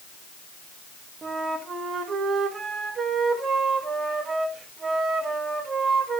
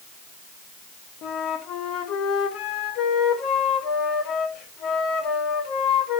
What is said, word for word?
(no speech)